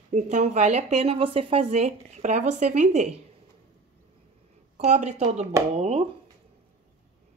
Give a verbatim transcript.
Então, vale a pena você fazer para você vender. Cobre todo o bolo.